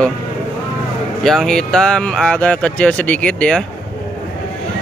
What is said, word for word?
Yang hitam agak kecil sedikit ya.